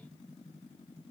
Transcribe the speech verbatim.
(no speech)